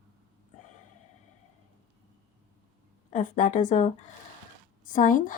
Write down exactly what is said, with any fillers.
If that is a sign,